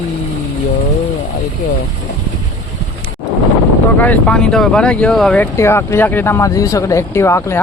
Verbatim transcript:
તો ગાઈસ પાણી તો ભરાઈ ગયો. હવે એક્ટિવા આકલી આકલી તમારે જોઈ શકો એક્ટિવા આકલી